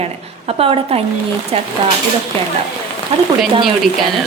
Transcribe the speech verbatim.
അപ്പോൾ അവിടെ കഞ്ഞി ചക്ക ഇതൊക്കെ ഉണ്ടാവും. അത് കുടിക്കാൻ കുടിക്കാനാണ്